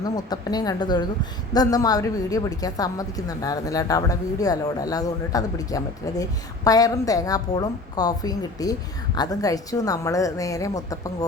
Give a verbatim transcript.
അന്ന് മുത്തപ്പനെയും കണ്ട് തൊഴുതു. ഇതൊന്നും അവർ വീഡിയോ പിടിക്കാൻ സമ്മതിക്കുന്നുണ്ടായിരുന്നില്ല കേട്ടോ, അവിടെ വീഡിയോ അലോഡല്ല, അതുകൊണ്ടിട്ട് അത് പിടിക്കാൻ പറ്റില്ല. അതേ പയറും തേങ്ങാപ്പൂളും കോഫിയും കിട്ടി, അതും കഴിച്ചു. നമ്മൾ നേരെ മുത്തപ്പൻ